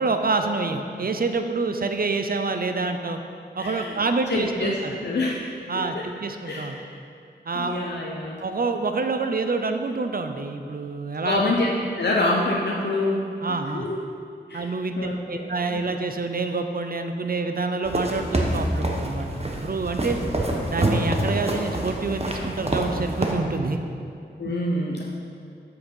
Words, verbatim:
ఒక ఆసనం వెయ్యం. ఏసేటప్పుడు సరిగ్గా ఏసామా లేదా అంటాం. ఒకడు కామెంట్ చెక్ చేస్తుంటారు. చేసుకుంటారు. ఆ! చెక్ చేసుకుంటా ఉంటాం. ఆహ్, యాహ్! యాహ్! ఒక ఒకళ్ళనొకళ్ళు ఏదోకటి అనుకుంటూ ఉంటామండి. ఇప్పుడు ఎలా కామెంట్ చేస్తారా రాంగ్ పెట్టినప్పుడు? ఆ! ఆ! ఆ! నువ్వింతే ఓకే. ఇలా, ఇలా చేసావు నేను గొప్పోడిని అనుకునే విధానంలో మాట్లాడుతూ ఉంటాం అప్పుడప్పుడనమాట. అప్పుడు అంటే దాన్ని ఎక్కడ గాని స్పోర్టివ్‌గా తీసుకుంటారు కాబట్టి సరిపోతూ ఉంటుంది. హ్మ్.